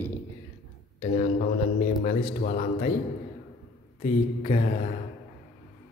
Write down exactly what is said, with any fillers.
dengan bangunan minimalis dua lantai, tiga